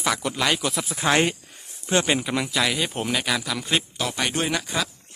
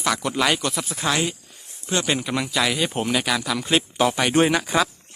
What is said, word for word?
ฝากกดไลค์กด ซับสไครบ์ เพื่อเป็นกำลังใจให้ผมในการทำคลิปต่อไปด้วยนะครับ